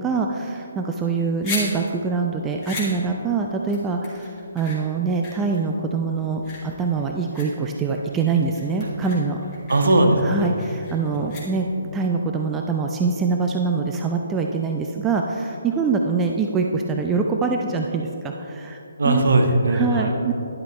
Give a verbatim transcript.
か、なんかそういうね、バックグラウンドであるならば、例えば、あのね、タイの子供の頭はいい子いい子してはいけないんですね。神のあ、そうなんですはい、ね。あのね、タイの子供の頭は神聖な場所なので触ってはいけないんですが、日本だとね、いい子いい子したら喜ばれるじゃないですか。あ、ね、そうですよね、はい。なはい。